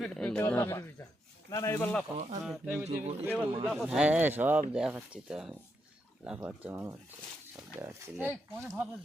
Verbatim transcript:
হ্যাঁ সব দেখাচ্ছি তো আমি লাফাচ্ছে মামাচ্ছে সব দেখাচ্ছি।